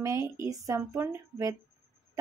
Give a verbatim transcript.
में इस संपूर्ण